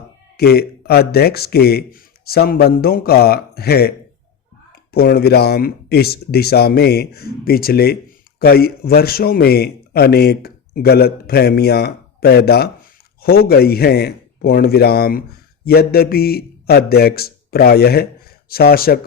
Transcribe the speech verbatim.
के अध्यक्ष के संबंधों का है। पूर्ण विराम। इस दिशा में पिछले कई वर्षों में अनेक गलतफहमियां पैदा हो गई हैं। पूर्ण विराम। यद्यपि अध्यक्ष प्रायः शासक